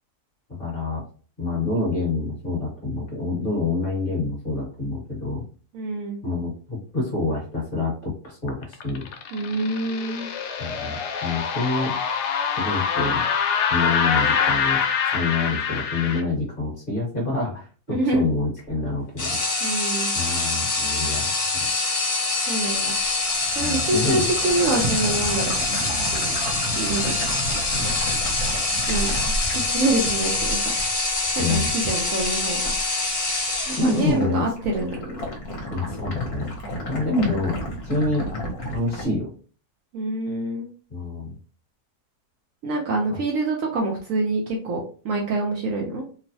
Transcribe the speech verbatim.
だから、まあ、どのゲームもそうだと思うけど、どのオンラインゲームもそうだと思うけど、うん、もうトップ層はひたすらトップ層だし、うん、うん、そのイベントとんでもない時間を、才能ある人がとんでもない時間を費やせば、トップ層にも追いつけるんだろうけど。うん、そうなんだ。でも、経済的にはその、なんだろう。うん。集めるじゃないけどさ。なんか好きじゃん、そういうのが。まあ、ゲームと合ってるんだけど。まあ、そうだね。でも、普通に楽しいよ。うーん。うん。なんか、あの、フィールドとかも普通に結構、毎回面白いの？